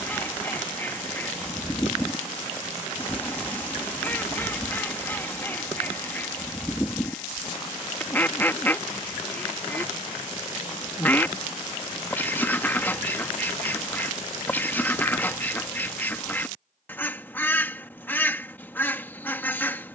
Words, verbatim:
(no speech)